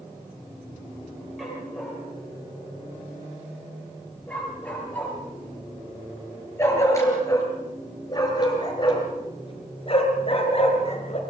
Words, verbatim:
(no speech)